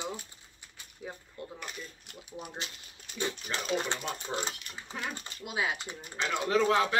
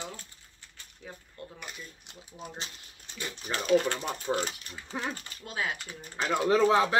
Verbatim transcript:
You have to hold them up here longer. You gotta open them up first. Well, that too. I know, a little while back.